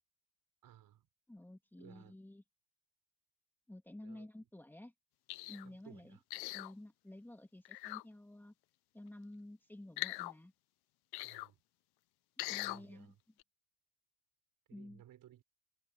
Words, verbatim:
Ờ, Ừ, là thì ừ, tại năm nay năm tuổi ấy, ừm, nếu mà tuổi lấy à? ừ, n lấy vợ thì sẽ xem theo, ơ, theo năm sinh của vợ mà. Ồ. Năm nay, Thì, a ờ Thế thì ừm. năm nay tôi đi